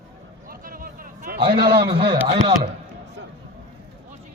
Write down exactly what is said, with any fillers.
Aynalı mı? Aynalı.